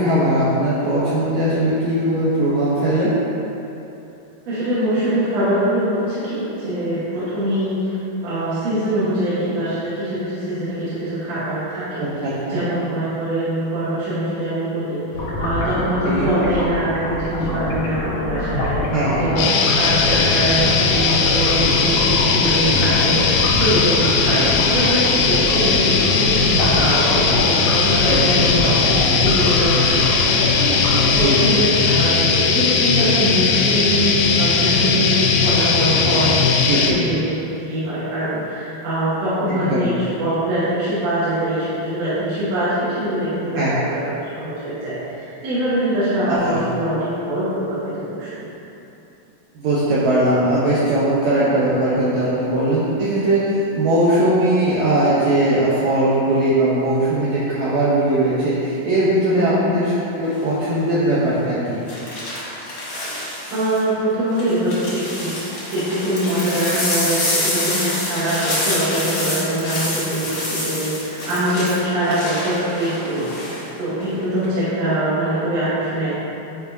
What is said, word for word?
খাবার আপনার পছন্দে আসলে কিভাবে প্রভাব ফেলে? আসলে মৌসুমি খাবারগুলো হচ্ছে কি যে প্রথম এই আ সিজন অনুযায়ী কিন্তু আসলে কিছু, কিছু সিজনে কিছু, কিছু খাবার থাকে। আচ্ছা। যেমন মনে করেন গরমের সময় যদি আমি বলি, আ তখন কিন্তু ফলের আরো কিছু, কিছু খাবার কিন্তু চলে আসে আগে। হ্যাঁ, হ্যাঁ। যেমন হচ্ছে কাঁচকলা, শিম, লিচু, আম তো এরকম খাবার। তখন হয় কি যে সিজন এর কিছু, কিছু আ ফলের জন্য বিভিন্ন তো সিজন আ এগুলো কিন্তু আসলে মৌসুমী আ মৌসুমী ফলাফল ফল জি, জি। সেগুলো কিন্তু থেকেই হয়। কারণ আ তখন হয়তো একদম। এই স ফলগুলো এত বেশি পাওয়া যায় বা এই সবজিগুলো এত বেশি পাওয়া যায়, সেগুলো কিন্তু হ্যাঁ। উৎপাদন করা অনেক সহজ হয়ে যায়। তো এইভাবে কিন্তু আসলে আমার আচ্ছা। পছন্দে অনেক বড় প্রভাবিত মৌসুমি। বুঝতে পারলাম। আ বেশ চমৎকার একটা ব্যাপার কিন্তু আপনি বললেন। তো এক্ষেত্রে মৌসুমী আ যে আ ফলগুলি বা মৌসুমী যে খাবারগুলি রয়েছে, এর ভিতরে আপনার সবথেকে পছন্দের ব্যাপারটা কি? আ প্রথমত এগুলো হচ্ছে কি যে দেখুন মনে করেন যে এগুলো কিন্তু সারা বছর যেমন ধরেন আমি আপনাকে বলে দিচ্ছি যে আমি যখন সারা বছর ট্রেড করি, তো এগুলো তো হচ্ছে একটা মানে খুবই আকর্ষণীয় একটা